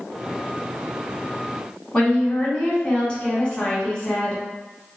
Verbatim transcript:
When he earlier failed to get aside, he said,